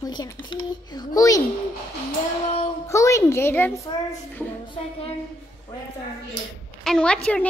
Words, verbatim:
We can see who win. Yellow. Who win, Jaden? First, second, red, third. And what's your name?